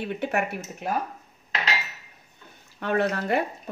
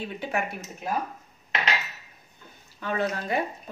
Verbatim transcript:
விட்டு பரட்டி விட்டுக்கலாம். அவ்வளோதாங்க.